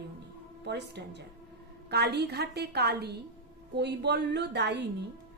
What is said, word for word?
দায়িনী। পরের স্ট্যাঞ্জা, কালীঘাটে কালী কৈবল্য দায়িনী